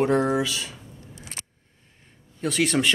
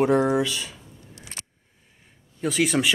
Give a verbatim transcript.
You'll see some